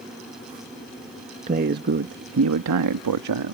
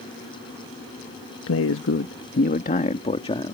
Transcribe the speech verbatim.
Clay is good, and you were tired, poor child.